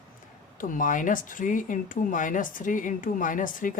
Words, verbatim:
तो minus three into minus three into minus three